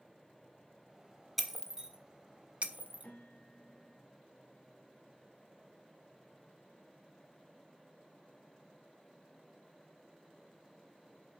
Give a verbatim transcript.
(no speech)